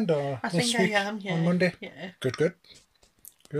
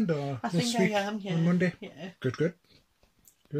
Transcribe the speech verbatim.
I think I am, yeah. On Monday? Yeah. Good, good. Good.